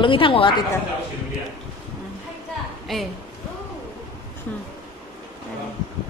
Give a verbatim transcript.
렁이탕 것 같았다. 응. 예. 응.